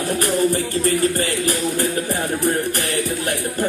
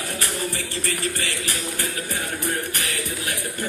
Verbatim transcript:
Make you in your bag, low in the powder real bad, just like the